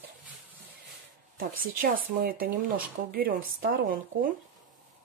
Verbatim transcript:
Так, сейчас мы это немножко уберем в сторонку.